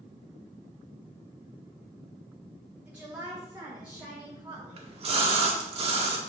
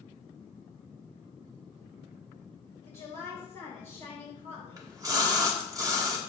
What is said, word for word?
The July sun is shining hotly.